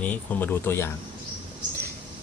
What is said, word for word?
นี้คุณมาดูตัวอย่าง